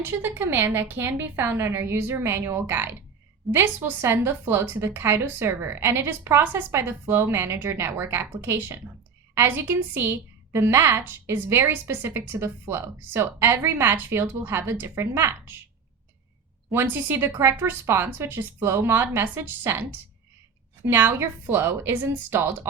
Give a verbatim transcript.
Enter the command that can be found on our user manual guide. This will send the flow to the Kaido server, and it is processed by the Flow Manager Network application. As you can see, the match is very specific to the flow, so every match field will have a different match. Once you see the correct response, which is flow mod message sent, now your flow is installed